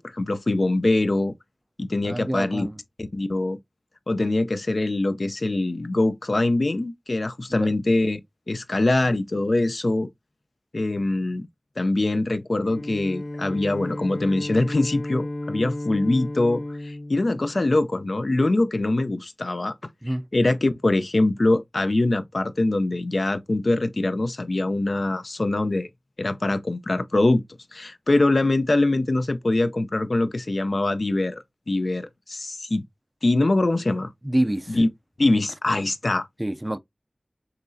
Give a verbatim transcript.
por ejemplo, fui bombero y tenía ah, que apagar el incendio, o tenía que hacer el, lo que es el go climbing, que era justamente escalar y todo eso. Eh, también recuerdo que había, bueno, como te mencioné al principio, había fulbito, y era una cosa loca, ¿no? Lo único que no me gustaba uh-huh. era que, por ejemplo, había una parte en donde ya a punto de retirarnos había una zona donde era para comprar productos, pero lamentablemente no se podía comprar con lo que se llamaba Diver, Diversity, no me acuerdo cómo se llama. Divis. Di, Divis, ahí está. Sí, se me...